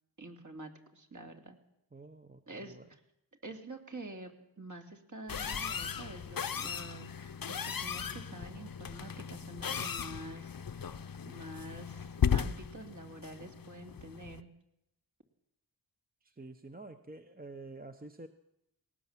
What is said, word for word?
informáticos, la verdad. Oh, qué Es, bueno. es lo que más se está dando ahora, ¿sabes? Los, los, las personas que saben informática son los que más, más ámbitos laborales pueden tener. Sí, sí, no, es que eh, así se